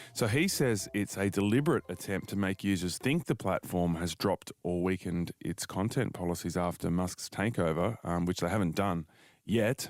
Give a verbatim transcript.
So he says it's a deliberate attempt to make users think the platform has dropped or weakened its content policies after Musk's takeover, um, which they haven't done yet.